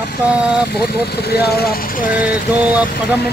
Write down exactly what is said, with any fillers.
आपका बहुत बहुत शुक्रिया। और आप जो आप कदम